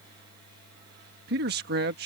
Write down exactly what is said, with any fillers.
Peter scratched